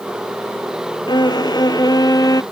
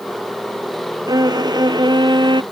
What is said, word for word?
(no speech)